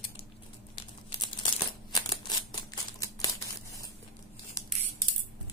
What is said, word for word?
(no speech)